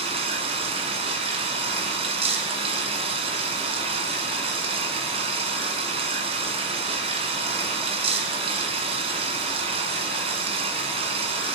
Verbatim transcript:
(no speech)